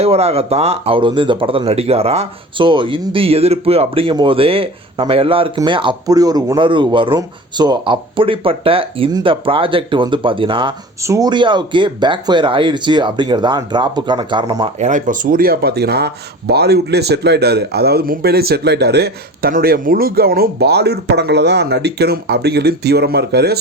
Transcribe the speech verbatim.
தலைவராகத்தான் அவர் வந்து இந்த படத்தில் நடிக்கிறாராம். ஸோ இந்தி எதிர்ப்பு அப்படிங்கும் போதே நம்ம எல்லாருக்குமே அப்படி ஒரு உணர்வு வரும். ஸோ அப்படிப்பட்ட இந்த ப்ராஜெக்ட் வந்து பார்த்தீங்கன்னா சூர்யாவுக்கே பேக் ஃபயர் ஆயிடுச்சு அப்படிங்கிறது தான் ட்ராப்புக்கான காரணமாக. ஏன்னா இப்போ சூர்யா பார்த்தீங்கன்னா பாலிவுட்லேயே செட்டில் ஆகிட்டார், அதாவது மும்பையிலே செட்டில் ஆகிட்டார். தன்னுடைய முழு கவனம் பாலிவுட் படங்களில் தான் நடிக்கணும் அப்படிங்கிறதையும் தீவிரமாக இருக்கார்.